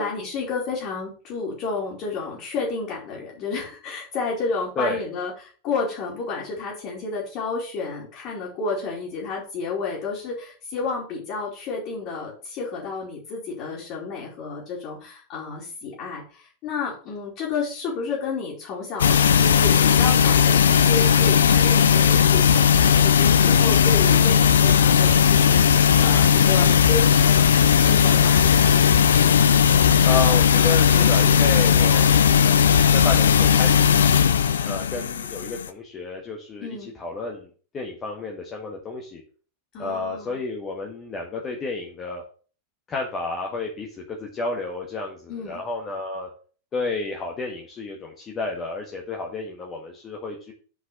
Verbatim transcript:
来你是一个非常注重这种确定感的人，就是在这种观对。影的过程，不管是它前期的挑选、看的过程，以及它结尾，都是希望比较确定地契合到你自己的审美和这种，呃，喜爱。那，嗯，这个是不是跟你从小就是比较早的接触观影这件事情，以及之后对于电影这方面的呃，一个追求是有关系？呃，我觉得是的，因为我在大学的时候开始，呃，跟有一个同学就是一起嗯。讨论电影方面的相关的东西。呃，所哦。以我们两个对电影的看法会彼此各自交流这样子。然嗯。后呢，对好电影是有一种期待的，而且对好电影呢，我们是会去